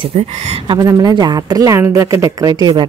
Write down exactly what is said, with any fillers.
അപ്പോൾ നമ്മൾ രാത്രിയിലാണ് ഇതൊക്കെ ഡെക്കറേറ്റ് ചെയ്തത്.